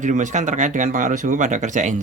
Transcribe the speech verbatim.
dirumuskan terkait dengan pengaruh suhu pada kerja enzim.